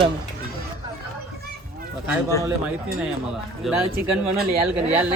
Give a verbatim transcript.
काय बनवले माहिती नाही आम्हाला. चिकन बनवले याल याल